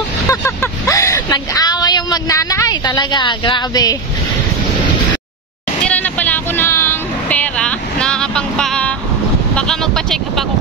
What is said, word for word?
Nag-awa yung magnanay. Talaga, grabe. Tira na pala ako ng pera na pang pa, baka magpa-check up ako